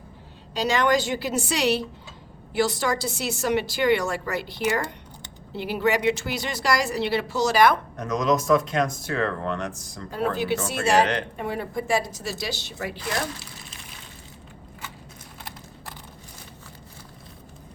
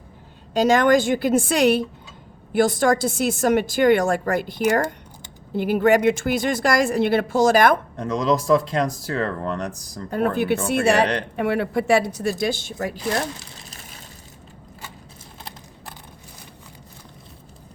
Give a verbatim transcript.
And now, as you can see, you'll start to see some material like right here. And you can grab your tweezers, guys, and you're going to pull it out. And the little stuff counts too, everyone. That's important. I don't know if you could don't see that. It. And we're going to put that into the dish right here.